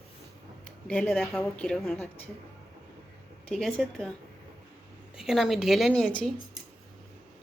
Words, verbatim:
ঢেলে দেখাবো কীরকম লাগছে। ঠিক আছে তো, এখানে আমি ঢেলে নিয়েছি।